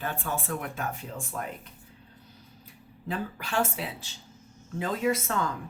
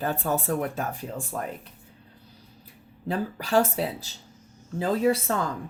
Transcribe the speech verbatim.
That's also what that feels like. Number, House Finch, know your song.